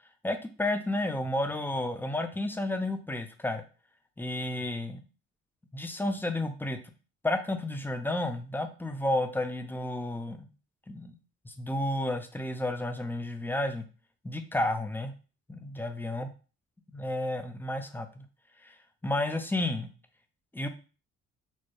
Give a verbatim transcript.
É aqui perto, né? Eu moro, eu moro aqui em São José do Rio Preto, cara. E de São José do Rio Preto para Campo do Jordão dá por volta ali do duas, três horas mais ou menos de viagem de carro, né? De avião é mais rápido. Mas assim, eu